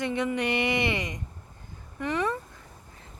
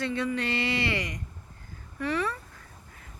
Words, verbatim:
생겼네. 어?